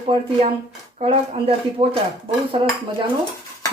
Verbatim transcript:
ઉપરથી આમ કડક, અંદરથી પોચા, બહુ સરસ મજાનું